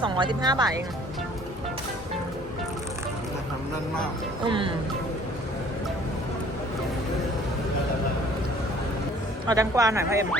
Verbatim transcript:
สองร้อยสิบห้าบาทเองทำนั่นมากอืมเอาแตงกวาหน่อยพ่อเอ็ม